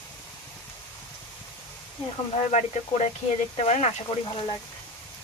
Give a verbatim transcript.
এরকমভাবে বাড়িতে করে খেয়ে দেখতে পারেন, আশা করি ভালো লাগবে।